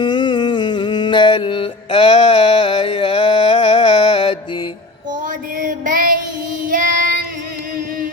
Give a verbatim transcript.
إن الآيات قد بينا